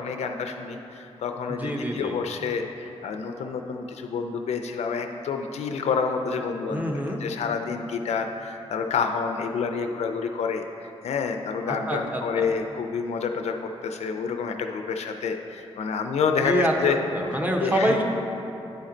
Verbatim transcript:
এই গানটা শুনি তখন ওই জি, যে জি, জি। দ্বিতীয় বর্ষে আ নতুন, নতুন কিছু বন্ধু পেয়েছিলাম। একদম চিল করার মতো যে হুম, বন্ধু-বান্ধব হুম। যে সারাদিন গিটার, তারপর কাহন এগুলা নিয়ে ঘোরাঘুরি করে। হ্যাঁ? তারপর আচ্ছা, গান-টান আচ্ছা, আচ্ছা। করে খুবই মজা-টজা করতেছে। ঐরকম একটা গ্রুপের সাথে মানে আমিও জি, দেখা গেছে আচ্ছা, যে আচ্ছা। মানে এ সবাই